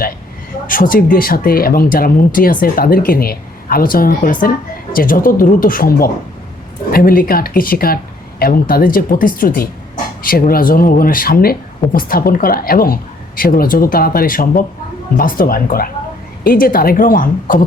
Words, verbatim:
যায় সচিবদের সাথে এবং যারা মন্ত্রী আছে তাদেরকে নিয়ে আলোচনা করেছেন যে যত দ্রুত সম্ভব ফ্যামিলি কার্ড, কৃষি কার্ড এবং তাদের যে প্রতিশ্রুতি সেগুলো জনগণের সামনে উপস্থাপন করা এবং সেগুলো যত তাড়াতাড়ি সম্ভব বাস্তবায়ন করা। এই যে তারেক রহমান